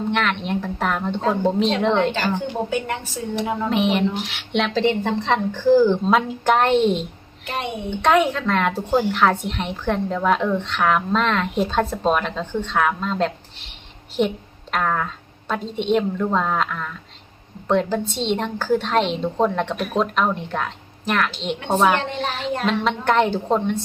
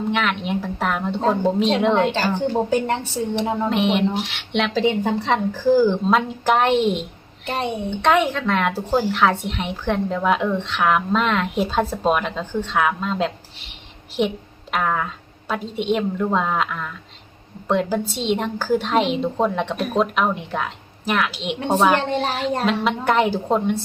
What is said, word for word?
ำงานอีกอย่างต่างๆนะทุกคนบ่มีเลยก็คือบ่เป็นหนังสือเนาะทุกคนเนาะและประเด็นสำคัญคือมันใกล้ใกล้ใกล้ขนาดทุกคนทาสิให้เพื่อนแบบว่าเออขามมาเฮ็ดพาสปอร์ตแล้วก็คือขามมาแบบเฮ็ดอ่าบัตร อี ที เอ็ม หรือว่าอ่าเปิดบัญชีทั้งคือไทยทุกคนแล้วก็ไปกดเอานี่ก็ยากอีกเพราะว่ามันมันใกล้ทุกคนมัน